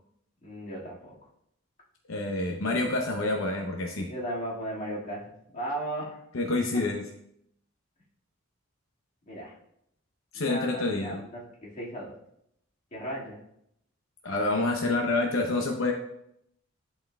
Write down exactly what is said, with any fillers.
Mm, yo tampoco. Eh, Mario Casas voy a poner porque Yo sí. también voy a poner Mario Casas. Vamos. Qué coincidencia. Mira. Sí, Ya, ya, entretenido. no, que seis a dos. ¿Qué revancha? A ver, vamos a hacer la revancha, eso no se puede.